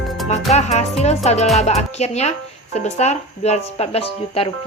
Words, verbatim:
maka hasil saldo laba akhirnya sebesar dua ratus empat belas juta rupiah.